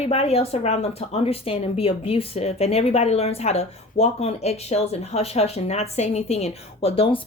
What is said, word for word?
everybody else around them to understand and be abusive, and everybody learns how to walk on eggshells and hush hush and not say anything, and well, don't